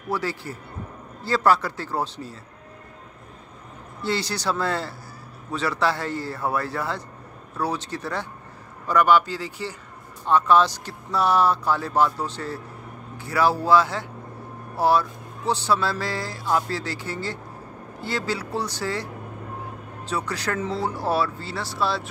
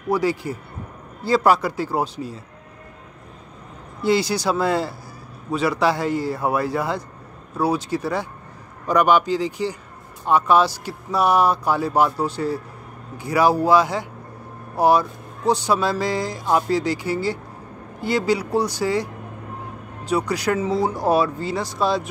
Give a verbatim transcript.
वो देखिए, ये प्राकृतिक रोशनी है। ये इसी समय गुजरता है ये हवाई जहाज़ रोज़ की तरह। और अब आप ये देखिए, आकाश कितना काले बादलों से घिरा हुआ है और कुछ समय में आप ये देखेंगे ये बिल्कुल से जो क्रिसेंट मून और वीनस का